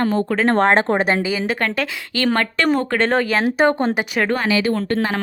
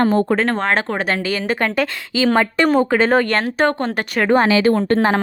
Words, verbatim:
మూకుడిని వాడకూడదండి. ఎందుకంటే ఈ మట్టి మూకుడిలో ఎంతో కొంత చెడు అనేది ఉంటుందన్నమాట.